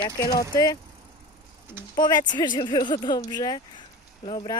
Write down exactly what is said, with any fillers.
Jakie loty? Powiedzmy, że było dobrze. Dobra.